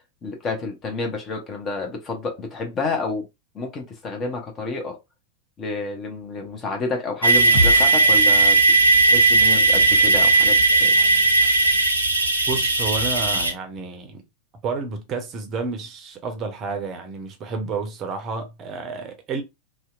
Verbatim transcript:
اللي بتاعة التنمية البشرية والكلام ده، بتفضل بتحبها أو ممكن تستخدمها كطريقة ل... لم- لمساعدتك أو حل المشكلة بتاعتك، ولا بتحس إن هي مش قد كده أو حاجات؟ بص، هو انا يعني حوار البودكاستس ده مش افضل حاجة، يعني مش بحبه اوي الصراحة. آه،